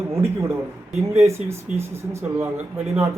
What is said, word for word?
முடுக்கி விடணும். இன்வேசிவ் ஸ்பீசிஸ்ன்னு சொல்லுவாங்க வெளிநாட்டு